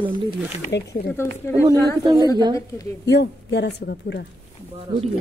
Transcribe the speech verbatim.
यो ग्यारह सौ का पूरा।